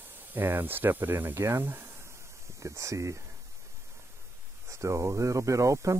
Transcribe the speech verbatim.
and step it in again. You can see still a little bit open.